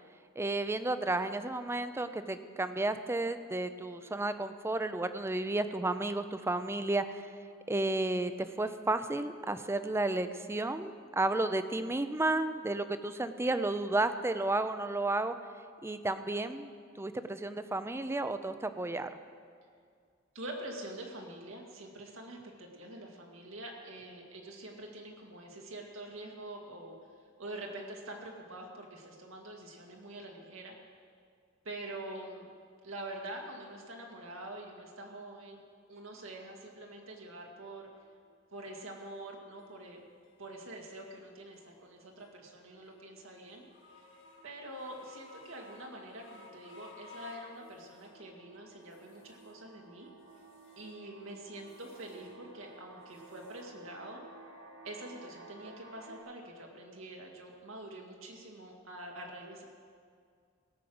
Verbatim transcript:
Eh, viendo atrás, en ese momento que te cambiaste de tu zona de confort, el lugar donde vivías, tus amigos, tu familia, eh, ¿te fue fácil hacer la elección? Hablo de ti misma, de lo que tú sentías, lo dudaste, lo hago, no lo hago, y también tuviste presión de familia o todos te apoyaron. Tuve presión de familia, siempre están las expectativas de la familia, eh, ellos siempre tienen como ese cierto riesgo o, o de repente están preocupados porque estés tomando decisiones muy a la ligera, pero mm, la verdad, cuando uno está enamorado y uno está joven, uno se deja simplemente llevar por, por ese amor, ¿no? Por, e- por ese deseo que uno tiene de estar con esa otra persona y no lo piensa bien. Pero siento que de alguna manera, como te digo, esa era una persona que vino a enseñarme muchas cosas de mí y me siento feliz porque aunque fue apresurado, esa situación tenía que pasar para que yo aprendiera. Yo maduré muchísimo a, a raíz de esa